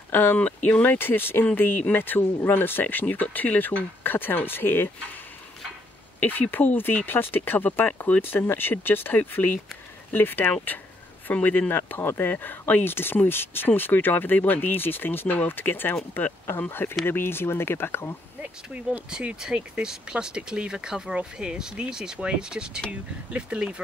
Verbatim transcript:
Um, you'll notice in the metal runner section you've got two little cutouts here. If you pull the plastic cover backwards, then that should just hopefully lift out from within that part there. I used a small, small screwdriver. They weren't the easiest things in the world to get out, but um, hopefully they'll be easy when they go back on. Next we want to take this plastic lever cover off here. So the easiest way is just to lift the lever